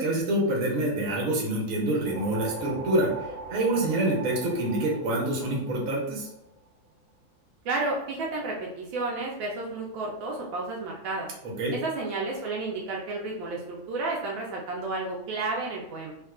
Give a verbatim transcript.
A veces temo perderme de algo si no entiendo el ritmo o la estructura. ¿Hay alguna señal en el texto que indique cuándo son importantes? Claro, fíjate en repeticiones, versos muy cortos o pausas marcadas. Ok. Estas señales suelen indicar que el ritmo o la estructura están resaltando algo clave en el poema.